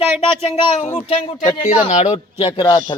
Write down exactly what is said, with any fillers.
ਟੈਡਾ ਚੰਗਾ ਅੰਗੂਠੇ ਅੰਗੂਠੇ ਜਿਹੜਾ ਨਾੜੋ ਚੈੱਕ ਕਰਾ।